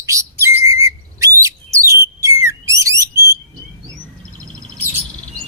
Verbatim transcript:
(no speech)